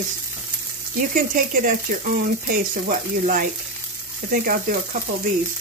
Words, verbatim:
You can take it at your own pace of what you like. I think I'll do a couple of these.